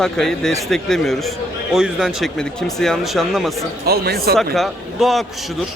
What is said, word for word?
Saka'yı desteklemiyoruz. O yüzden çekmedik. Kimse yanlış anlamasın. Almayın, satmayın. Saka doğa kuşudur.